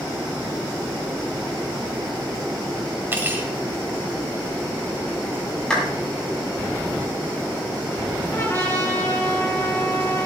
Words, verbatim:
(no speech)